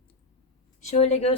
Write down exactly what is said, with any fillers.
Şöyle göz